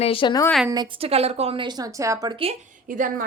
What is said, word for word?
Combination. And next colour combination వచ్చేటప్పటికి ఇదన్నమాట.